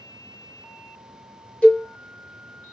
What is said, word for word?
(no speech)